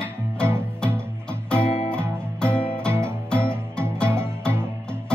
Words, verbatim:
(no speech)